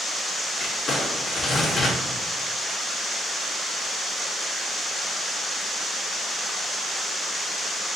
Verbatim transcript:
(no speech)